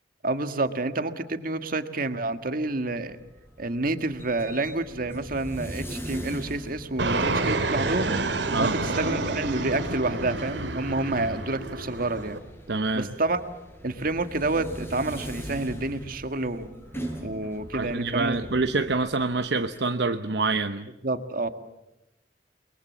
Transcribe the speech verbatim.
اه بالظبط، يعني انت ممكن تبني ويب سايت كامل عن طريق النيتيف لانجوج زي مثلا اتش تي ام ال و سي اس اس وجافا سكريبت لوحدهم، وممكن اه. تستخدم كمان الرياكت لوحدها، فاهم؟ هم هم هيأدوا لك نفس الغرض يعني. بس تمام. طبعا الفريم ورك دوت اتعمل عشان يسهل الدنيا في الشغل و... وكده عشان يعني، فاهم يبقى قصدي؟ كل شركة مثلا ماشية بستاندرد معين. بالظبط اه.